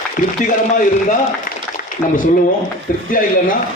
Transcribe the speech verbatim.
திருப்திகரமா இருந்தா நம்ம சொல்லுவோம், திருப்தியா இல்லைன்னா